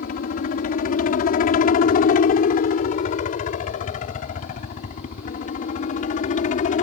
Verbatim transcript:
(no speech)